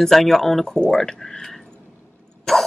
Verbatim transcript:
on your own accord.